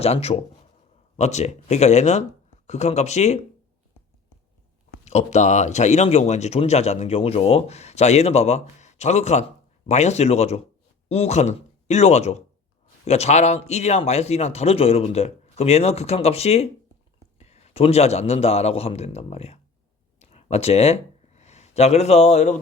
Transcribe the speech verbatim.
않죠. 맞지? 그러니까 얘는 극한값이 없다. 자, 이런 경우가 이제 존재하지 않는 경우죠. 자, 얘는 봐봐. 좌극한 마이너스 일로 가죠. 우극한은 일로 가죠. 그러니까 좌랑 일이랑 마이너스 일이랑 다르죠, 여러분들. 그럼 얘는 극한값이 존재하지 않는다라고 하면 된단 말이야. 맞지? 자, 그래서 여러분